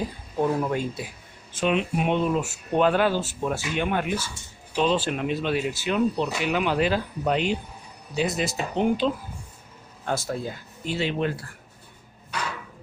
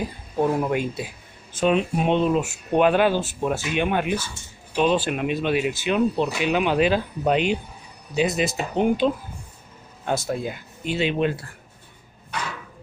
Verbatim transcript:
por uno veinte. Son módulos cuadrados, por así llamarles, todos en la misma dirección, porque la madera va a ir desde este punto hasta allá, ida y vuelta.